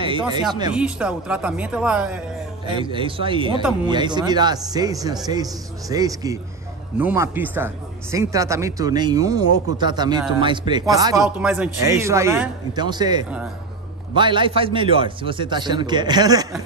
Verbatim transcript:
É, então, assim, é a mesmo. pista, o tratamento, ela é, é, é, é isso aí. Conta é. muito, E aí, se né? virar seis, seis, seis, que numa pista sem tratamento nenhum ou com tratamento é, mais precário... Com asfalto mais antigo, é isso aí. Né? Então, você é. vai lá e faz melhor, se você tá achando que é...